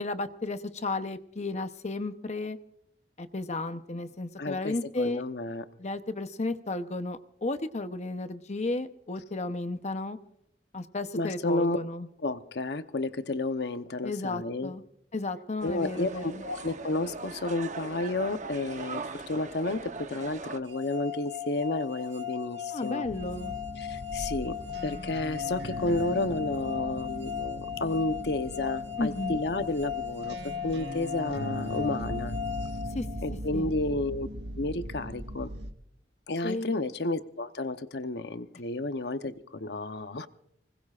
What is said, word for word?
E la batteria sociale piena sempre è pesante, nel senso che Anche secondo veramente me. le altre persone ti tolgono o ti tolgono energie o te le aumentano, ma spesso Ma te le sono tolgono. poche eh, quelle che te le aumentano, sai? Esatto, esatto, no, è No, vero, è io vero. ne conosco solo un paio e fortunatamente poi tra l'altro lavoriamo anche insieme, lavoriamo Ah, benissimo. bello. Sì, perché so che con loro non ho mhmm, ho un'intesa, al di Mh-mh. là del lavoro, proprio un'intesa umana Sì, sì, sì, e sì. quindi mi ricarico. E altri E invece mi svuotano totalmente. Io ogni volta dico: "No."